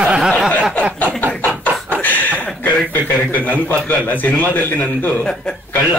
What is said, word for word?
Correct correct. ನನ್ನ ಪಾತ್ರ ಅಲ್ಲ, ಸಿನಿಮಾದಲ್ಲಿ ನಂದು ಕಳ್ಳ.